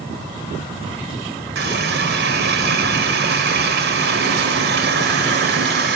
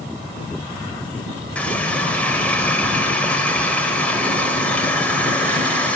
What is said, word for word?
(no speech)